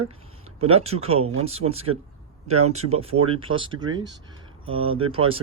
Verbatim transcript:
but not too cold. Once once you get down to about forty plus degrees, uh, they probably